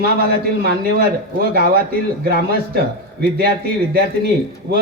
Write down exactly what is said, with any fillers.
सीमा भागातील मान्यवर व गावातील ग्रामस्थ विद्यार्थी विद्यार्थिनी व